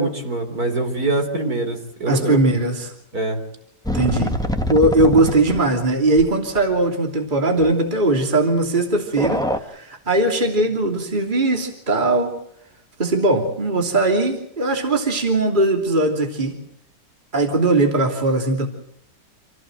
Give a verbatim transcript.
última, mas eu vi as primeiras. Eu, As eu, primeiras. é. Entendi. Eu, eu gostei demais, né? E aí, quando saiu a última temporada, eu lembro até hoje, saiu numa sexta-feira. Aí eu cheguei do, do serviço e tal. Falei assim, bom, não vou sair. Eu acho que eu vou assistir um ou dois episódios aqui. Aí quando eu olhei pra fora, assim, tá